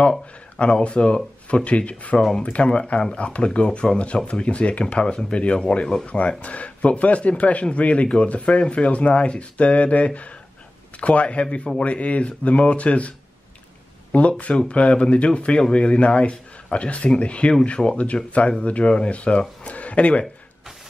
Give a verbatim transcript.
and also footage from the camera, and I put a GoPro on the top so we can see a comparison video of what it looks like. But first impressions, really good. The frame feels nice, it's sturdy, quite heavy for what it is. The motors look superb and they do feel really nice. I just think they're huge for what the size of the drone is. So anyway,